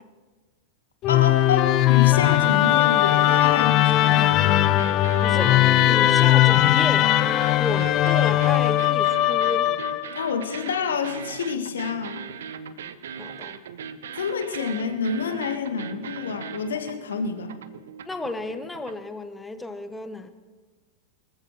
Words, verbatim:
以下整页我的爱溢出。啊，我知道是七里香啊。这么简单，能不能来点难度啊？我再先考你一个。那我来，那我来，我来找一个难。